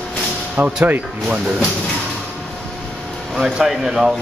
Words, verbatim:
How tight, you wonder? When I tighten it, I'll